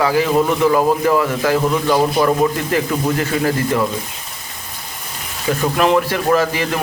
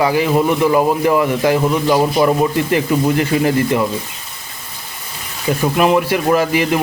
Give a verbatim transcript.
আগেই হলুদ ও লবণ দেওয়া আছে, তাই হলুদ লবণ পরবর্তীতে একটু বুঝে শুনে দিতে হবে। তো শুকনো মরিচের গুঁড়া দিয়ে দেবো